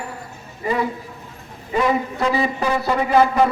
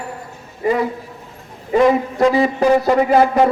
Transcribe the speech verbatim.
এই এই শ্রমিক পরিশ্রমীকে একবার